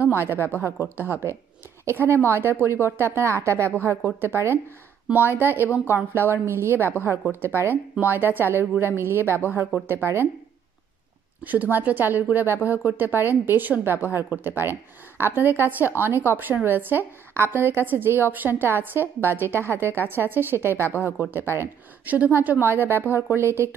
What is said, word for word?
ময়দা ব্যবহার করতে হবে। এখানে ময়দার পরিবর্তে আপনারা আটা ব্যবহার করতে পারেন, ময়দা এবং কর্নফ্লাওয়ার মিলিয়ে ব্যবহার করতে পারেন, ময়দা চালের গুঁড়া মিলিয়ে ব্যবহার করতে পারেন, শুধুমাত্র চালের গুঁড়া ব্যবহার করতে পারেন, বেসন ব্যবহার করতে পারেন। আপনাদের কাছে অনেক অপশন রয়েছে, আপনাদের কাছে যেই অপশনটা আছে বা যেটা হাতের কাছে আছে সেটাই ব্যবহার করতে পারেন। শুধুমাত্র ময়দা ব্যবহার করলে এটা